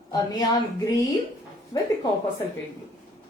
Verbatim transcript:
a neon green with copper sulfate blue.